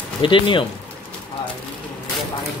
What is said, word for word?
এটাই নিয়ম।